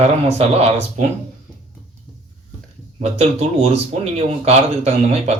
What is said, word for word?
கரம் மசாலா அரை ஸ்பூன், வத்தல் தூள் ஒரு ஸ்பூன். நீங்கள் உங்கள் காரத்துக்கு தகுந்த மாதிரி பார்த்து